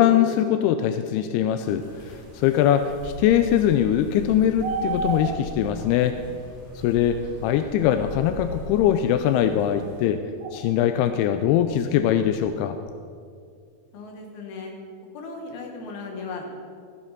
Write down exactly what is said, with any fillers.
感することを大切にしています。それから否定せずに受け止めるっていうことも意識していますね。それで相手がなかなか心を開かない場合って信頼関係はどう築けばいいでしょうか。そうですね。心を開いてもらうには、